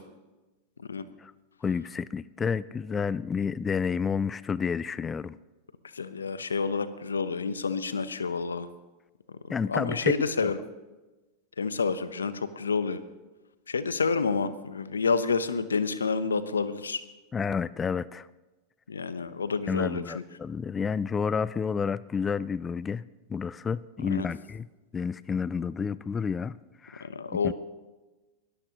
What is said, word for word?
O yükseklikte güzel bir deneyim olmuştur diye düşünüyorum. Güzel ya, şey olarak güzel oluyor. İnsanın içini açıyor vallahi. Yani Ama tabii şey de tek severim. Temiz hava tabii canım, çok güzel oluyor. Şey de severim ama bir yaz gelsin de deniz kenarında atılabilir. evet evet Yani o da güzel oluyor kenarında çünkü. atılabilir. Yani coğrafi olarak güzel bir bölge burası. Aynen. İlla ki deniz kenarında da yapılır ya. Yani o